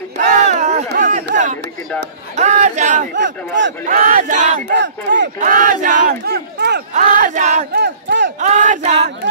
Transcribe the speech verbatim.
இருக்கின்றார்.